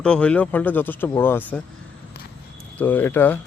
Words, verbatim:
ছোটো হইলেও ফলটা যথেষ্ট বড় আছে। তো এটা